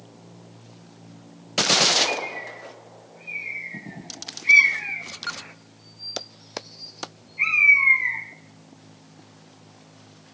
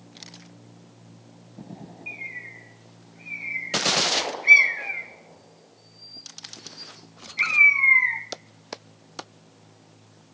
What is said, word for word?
(no speech)